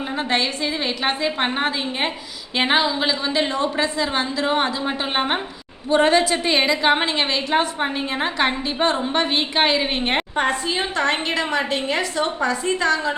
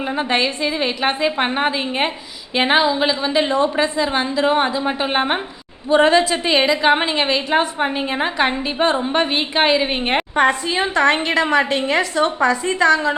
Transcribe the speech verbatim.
இல்லைன்னா தயவுசெய்து வெயிட் லாஸே பண்ணாதீங்க. ஏன்னா உங்களுக்கு வந்து லோ ப்ரெஷர் வந்துடும். அது மட்டும் இல்லாமல் புரதச்சத்து எடுக்காமல் நீங்கள் வெயிட் லாஸ் பண்ணிங்கன்னா கண்டிப்பாக ரொம்ப வீக்காகிடுவீங்க. பசியும் தாங்கிட மாட்டீங்க. ஸோ பசி தாங்கணும்.